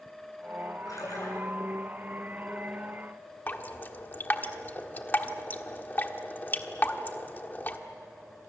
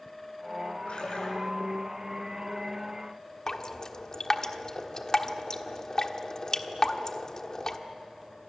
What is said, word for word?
(no speech)